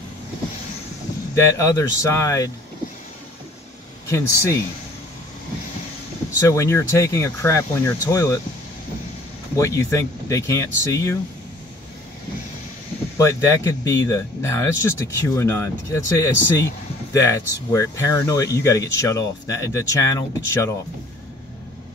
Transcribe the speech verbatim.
that other side can see. So when you're taking a crap on your toilet, what, you think they can't see you? But that could be the, no, that's just a QAnon. That's a, see, that's where paranoid, you got to get shut off. That, the channel gets shut off.